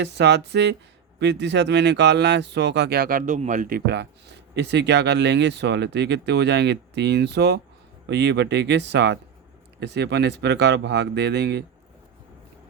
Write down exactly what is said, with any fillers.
सात से प्रतिशत में निकालना है, सौ का क्या कर दो मल्टीप्लाई, इसे क्या कर लेंगे सोलह, तो ये कितने हो जाएंगे तीन सौ और ये बटे के सात, इसे अपन इस प्रकार भाग दे देंगे।